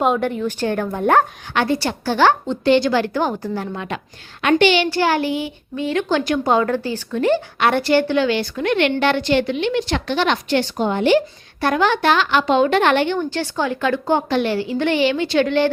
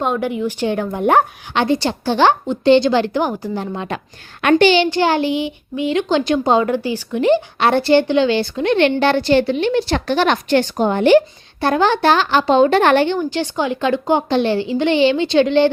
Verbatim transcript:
Powder use చేయడం వల్ల అది చక్కగా ఉత్తేజభరితం అవుతుందన్నమాట. అంటే ఏం చేయాలి, మీరు కొంచెం పౌడర్ తీసుకుని అరచేతిలో వేసుకుని రెండు అరచేతుల్ని మీరు చక్కగా రఫ్ చేసుకోవాలి. తర్వాత ఆ పౌడర్ అలాగే ఉంచేసుకోవాలి, కడుక్కోక్కర్లేదు. ఇందులో ఏమీ చెడు లేదు